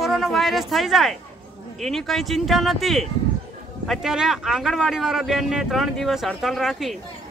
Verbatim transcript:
Corona virus થઈ જાય એની કંઈ ચિંતા નથી. અત્યારે આંગણવાડી વાળા બેનને ત્રણ દિવસ હડતાલ રાખી